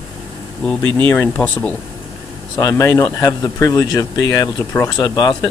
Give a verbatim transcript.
will be near impossible. So I may not have the privilege of being able to peroxide bath it.